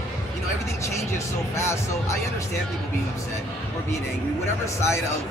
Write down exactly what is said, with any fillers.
You know, everything changes so fast, so I understand people being upset or being angry. Whatever side of